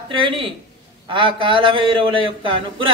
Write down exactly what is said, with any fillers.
ఆ కాలభైరవుల యొక్క అనుగ్రహం